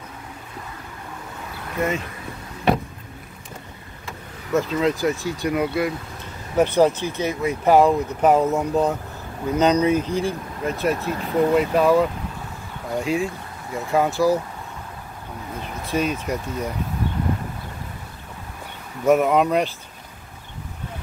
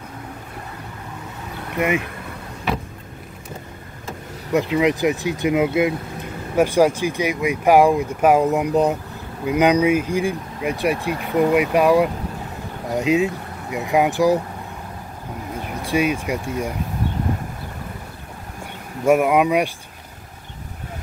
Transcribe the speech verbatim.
Okay. Left and right side seats are no good. Left side seats eight-way power with the power lumbar with memory heated. Right side seats four-way power uh, heated. You got a console. Um, as you can see, it's got the uh, leather armrest.